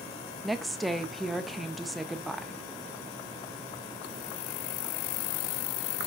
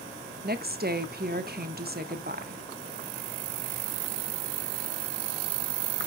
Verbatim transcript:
Next day, Pierre came to say goodbye.